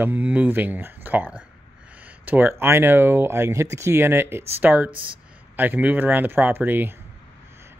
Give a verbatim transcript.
a moving car, to where I know I can hit the key in it, it starts, I can move it around the property,